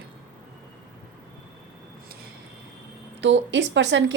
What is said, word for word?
तो इस पर्सन के